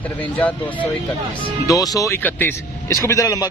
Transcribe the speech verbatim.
तिरवंजा दो सौ इकतीस दो सौ इकतीस। इसको भी जरा लंबा